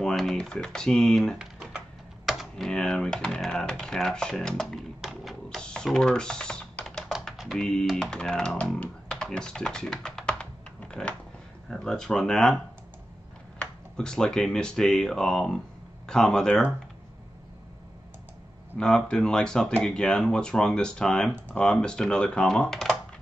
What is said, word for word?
twenty fifteen, and we can add a caption equals source V Dem Institute. Okay, and let's run that. Looks like I missed a um, comma there. Nope, didn't like something again. What's wrong this time? Oh, I missed another comma.